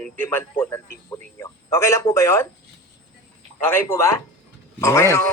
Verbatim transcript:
demand po ng team po ninyo. Okay lang po ba yun? Okay po ba? Okay lang.